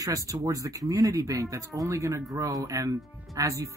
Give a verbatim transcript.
interest towards the community bank that's only going to grow, and as you